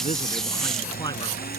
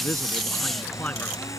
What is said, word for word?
visible behind the climber.